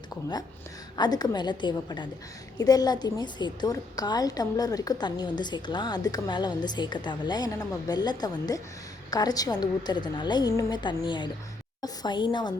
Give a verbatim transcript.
சேர்த்துக்கோங்க. அதுக்கு மேலே தேவைப்படாது. இது எல்லாத்தையுமே சேர்த்து ஒரு கால் டம்ளர் வரைக்கும் தண்ணி வந்து சேர்க்கலாம். அதுக்கு மேலே வந்து சேர்க்க தேவையில்லை. ஏன்னா நம்ம வெல்லத்தை வந்து கரைச்சி வந்து ஊற்றுறதுனால இன்னுமே தண்ணி ஆகிடும். ஃபைனாக வந்து